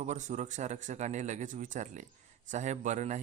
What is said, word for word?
बरोबर सुरक्षा रक्षकाने लगेच विचारले, साहेब बरं नाही